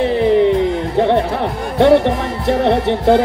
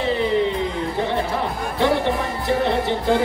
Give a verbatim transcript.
जगह हाँ, baru teman cerah cinta.